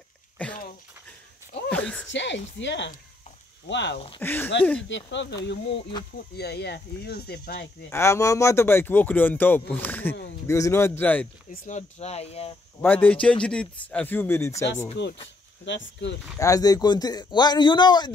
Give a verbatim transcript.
No. Oh, it's changed, yeah. Wow. But the problem, you move, you put, yeah, yeah, you use the bike there. Ah, my motorbike walked on top. Mm-hmm. It was not dried. It's not dry, yeah. Wow. But they changed it a few minutes That's ago. That's good. That's good. As they continue, well, you know what?